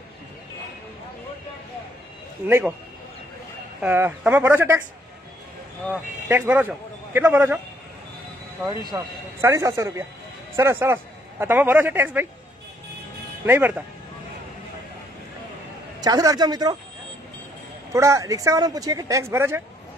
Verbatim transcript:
નહીં કહો. તમે ભરો છો ટેક્સ? ટેક્સ ભરો છો? કેટલો ભરો છો? સાડી સાતસો સાડી સાતસો રૂપિયા. સરસ સરસ. તમે ભરો છો ટેક્સ ભાઈ? નહીં ભરતા? ચાલુ રાખજો મિત્રો. થોડા રિક્ષાવાળાને પૂછીએ કે ટેક્સ ભરે છે.